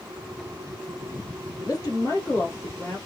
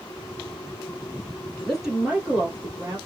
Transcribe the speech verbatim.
Lifting Michael off the ground.